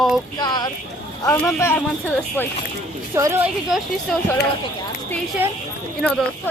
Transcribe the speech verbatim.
Oh God. I remember I went to this like sort of like a grocery store, sort of like a gas station. You know those places.